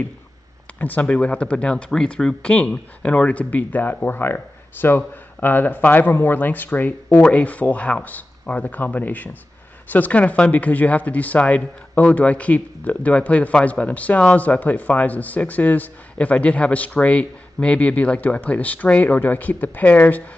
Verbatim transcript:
and somebody would have to put down three through king in order to beat that or higher. So uh, that five or more length straight or a full house are the combinations. So it's kind of fun because you have to decide, oh, do I keep, do I play the fives by themselves? Do I play fives and sixes? If I did have a straight, maybe it'd be like, do I play the straight or do I keep the pairs?